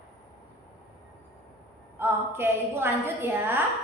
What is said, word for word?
Oke, Ibu lanjut ya.